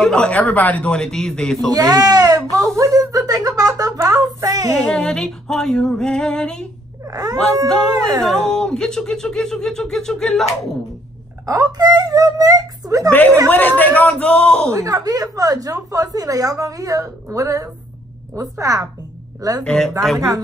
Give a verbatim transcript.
You know, everybody doing it these days, so yeah, baby. But what is the thing about the bounce thing? Ready? Are you ready? Ah. What's going on? Get you, get you, get you, get you, get you, get low. Okay, you're next. We gonna baby, what is they gonna do? We gonna be here for June fourteenth. Are y'all gonna be here with us? What's popping? Let's go.